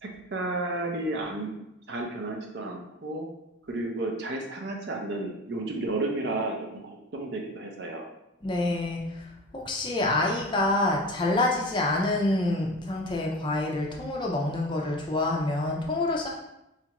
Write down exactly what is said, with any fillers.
색깔이 안 잘 변하지도 않고 그리고 잘 상하지 않는 요즘 여름이라 조금 걱정되기도 해서요. 네. 혹시 아이가 잘라지지 않은 상태의 과일을 통으로 먹는 거를 좋아하면 통으로 썰